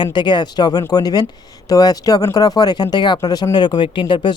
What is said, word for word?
এখান থেকে অ্যাপসটা ওপেন করে নেবেন। তো অ্যাপসটা ওপেন করার পর এখান থেকে আপনাদের সামনে এরকম একটি ইন্টারফেস